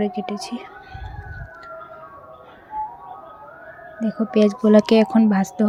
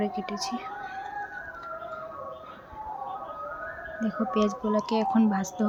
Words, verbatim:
কেটেছি। দেখো পেঁয়াজগুলোকে এখন ভাজতে